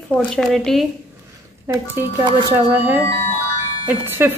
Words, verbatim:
For charity. Let's see क्या बचा हुआ है। इट्स